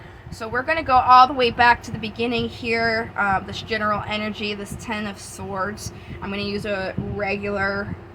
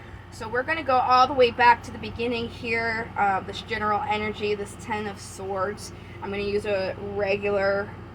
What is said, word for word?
So we're going to go all the way back to the beginning here, uh, this general energy, this Ten of Swords. I'm going to use a regular